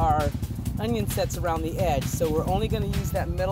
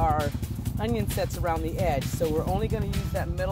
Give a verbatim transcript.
our onion sets around the edge. So we're only going to use that middle